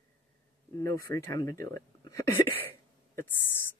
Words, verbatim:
no free time to do it. It's